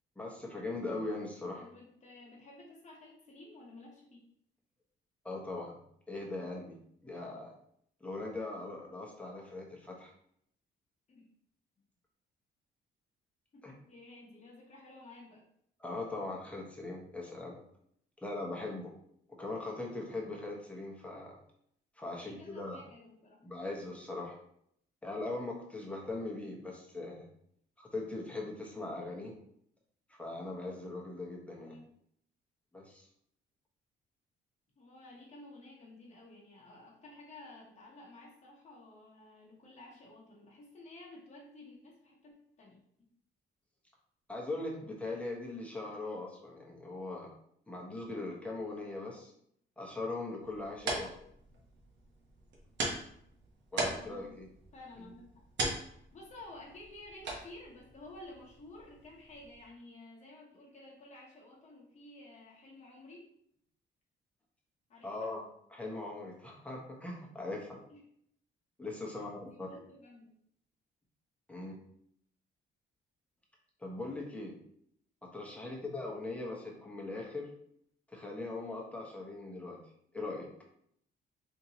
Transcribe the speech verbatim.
بس فجامد قوي يعني الصراحة. وبت... بتحب تسمع خالد سليم ولا مالكش فيه؟ اه طبعا، ايه ده يا قلبي ده، الأغنية دي رقصت عليها في ليلة الفتح. اوكي، دي ليها ذكرى حلوة معاك بقى. اه طبعا خالد سليم يا سلام. لا لا بحبه، وكمان خطيبتي بتحب خالد سليم ف... فعشان ليه كذا أغنية كده حلوة الصراحة. بعزه الصراحة. يعني الأول ما كنتش بهتم بيه، بس آه، خطيبتي بتحب تسمع أغانيه، فأنا بعز الراجل ده جدا يعني. مم. بس هو ليه كام أغنية جامدين قوي يعني. أ- أكتر حاجة بتعلق معايا الصراحة آه، لكل عاشق وطن، بحس إن هي بتودي الناس في حتة تانية. عايز أقول لك بتهيألي هي دي اللي شهراه أصلا، يعني هو ما عندوش غير كام أغنية بس أشهرهم لكل عاشق وطن. ولا أنت رأيك إيه؟ فعلا عندك حق. بص، هو اكيد ليه اغاني كتير، بس هو اللي مشهور كام حاجه يعني، آه، زي ما بتقول كده لكل عاشق وطن، وفي آه، حلم عمري. عارفها؟ آه حلم عمري طبعا عارفها، لسه سامعها من دي قريب. برضه جامده. مم. طب بقول لك إيه، هترشحي لي كده أغنية بس تكون من الآخر، تخليني أقوم أقطع شراييني دلوقتي، إيه رأيك؟